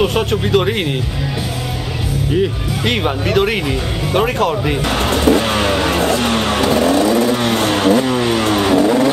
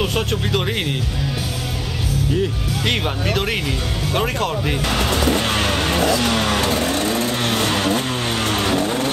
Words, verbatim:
Socio Bidorini. Chi? Ivan Bidorini, te lo ricordi?